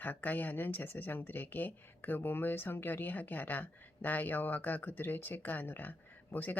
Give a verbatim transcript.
가까이 하는 제사장들에게 그 몸을 성결히 하게 하라. 나 여호와가 그들을 칠까하노라. 모세가